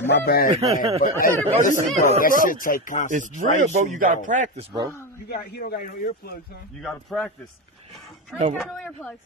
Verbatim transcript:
My bad, man. But hey, listen, bro, that shit take concentration. It's real, bro. You gotta practice, bro. You got. He don't got no earplugs, huh? You gotta practice. I got no earplugs.